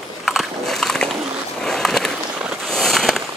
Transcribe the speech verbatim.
(no speech)